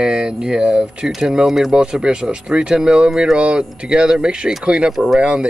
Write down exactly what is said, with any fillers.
And you have two ten millimeter bolts up here, so it's three ten millimeter all together. Make sure you clean up around the